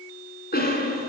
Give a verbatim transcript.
(no speech)